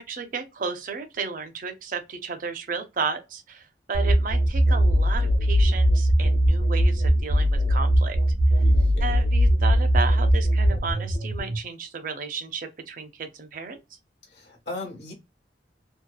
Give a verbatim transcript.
actually get closer if they learn to accept each other's real thoughts, but it might take a lot of patience and new ways of dealing with conflict. Have you thought about how this kind of honesty might change the relationship between kids and parents? Um,